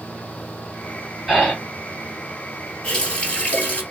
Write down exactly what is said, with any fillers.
(no speech)